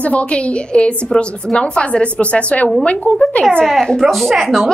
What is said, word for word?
Você falou que esse, não fazer esse processo é uma incompetência. É, o processo, não